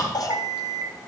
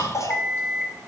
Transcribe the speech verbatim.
(no speech)